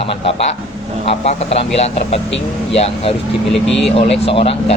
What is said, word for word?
Taman Bapak, apa keterampilan terpenting yang harus dimiliki oleh seorang